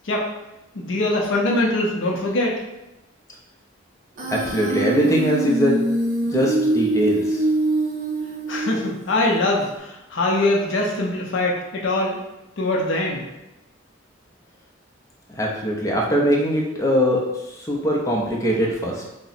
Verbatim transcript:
Yep, these are the fundamentals, don't forget. Absolutely. Everything else is a, just details. I love how you have just simplified it all towards the end. Absolutely. After making it uh, super complicated first.